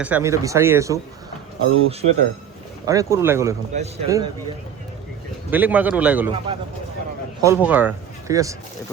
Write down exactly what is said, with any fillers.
আছে আমি এতিয়া বিচাৰি আছোঁ আৰু চুৱেটাৰ আৰে ক'ত ওলাই গ'লো এখন বেলেগ মাৰ্কেট ওলাই গ'লোঁ ফল ফকাৰ ঠিক আছে এইটো